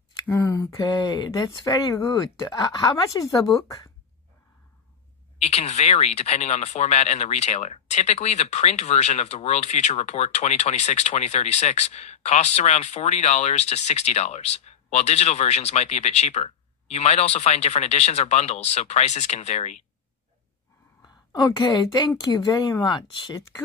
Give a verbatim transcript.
Okay, that's very good. Uh, how much is the book? It can vary depending on the format and the retailer. Typically, the print version of the World Future Report twenty twenty-six to twenty thirty-six costs around forty dollars to sixty dollars, while digital versions might be a bit cheaper. You might also find different editions or bundles, so prices can vary. Okay, thank you very much. It's good.